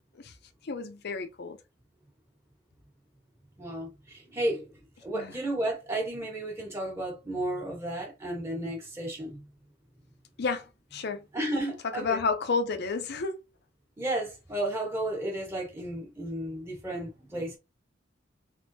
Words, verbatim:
It was very cold. Well, hey, what you know what? I think maybe we can talk about more of that and the next session. Yeah, sure. Talk about Okay. how cold it is. Yes. Well, how cold it is like in in different places.